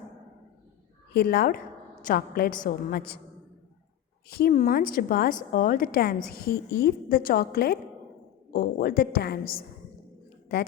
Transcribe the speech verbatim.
He loved chocolate so much. He munched bars all the times. He eat the chocolate all the times. That's